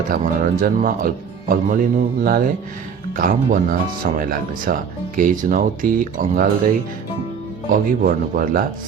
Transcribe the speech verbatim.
तथा मनोरञ्जनमा अल अल्मलिनुलाले काम बन्न समय लाग्नेछ। केही चुनौती अँगाल्दै अघि बढ्नु पर्ला।